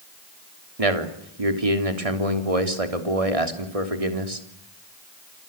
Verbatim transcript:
Never, he repeated in a trembling voice like a boy asking for forgiveness.